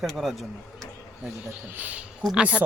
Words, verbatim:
করার জন্য এই যে দেখেন খুবই